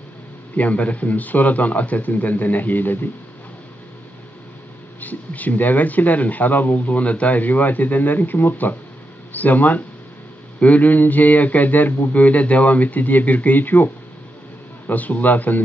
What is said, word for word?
Peygamber Efendimiz sonradan at etinden de nehyeledi. Şimdi evvelkilerin helal olduğuna dair rivayet edenlerin ki mutlak zaman ölünceye kadar bu böyle devam etti diye bir kayıt yok. Resulullah Efendimiz